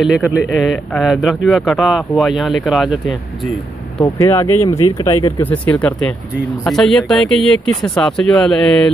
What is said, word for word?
लेकर ले, दरख्त जो है कटा हुआ यहाँ लेकर आ जाते हैं जी, तो फिर आगे ये मजीद कटाई करके उसे सील करते हैं जी। अच्छा ये बताएं कि ये किस हिसाब से जो है